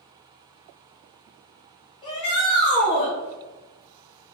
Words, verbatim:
(no speech)